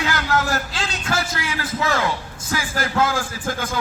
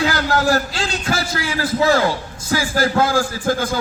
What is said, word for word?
have not left any country in this world since they brought us and took us over.